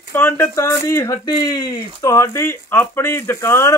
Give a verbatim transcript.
पंडितां दी हड्डी तुहाडी अपनी दुकान